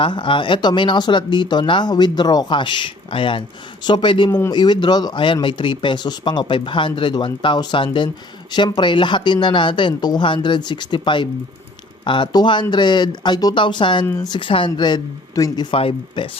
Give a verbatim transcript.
Uh, eto, may nakasulat dito na withdraw cash. Ayan. So, pwede mong i-withdraw. Ayan, may three pesos pa nga, five hundred, one thousand. Then, syempre, lahatin na natin, two hundred sixty-five, uh, two hundred, ay, two thousand six hundred twenty-five pesos.